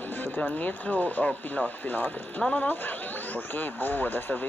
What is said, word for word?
Eu tenho nitro, ó, oh, Pinóquio, Pinóquio. Não, não, não. Ok, boa, dessa vez